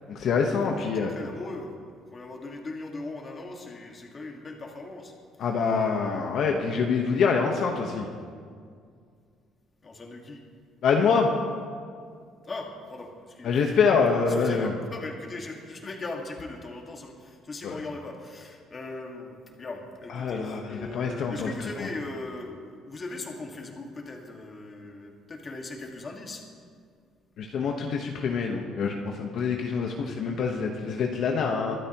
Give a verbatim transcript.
Donc c'est récent, puis... euh, Quinze mille euros, pour lui avoir donné deux millions d'euros en un an, c'est c'est quand même une belle performance. Ah bah... Ouais, puis j'ai oublié de vous dire, elle est enceinte aussi. Enceinte de qui? Bah de moi. Ah, pardon. Bah, j'espère. Euh, Excusez-moi. Ouais. Non mais écoutez, je, je m'égare un petit peu de temps en temps, ceci ne me regarde pas. Euh, bien. Écoutez, ah là là, il va pas rester enceinte. Est-ce que vous avez, euh, vous avez son compte Facebook peut-être euh, Peut-être qu'elle a laissé quelques indices. Justement, tout est supprimé, donc euh, je commence à me poser des questions, ça se trouve, c'est même pas Svetlana, hein.